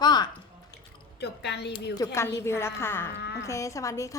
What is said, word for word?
ก็จบการรีวิวจบการรีวิวแล้วค่ะโอเคสวัสดีค่ะ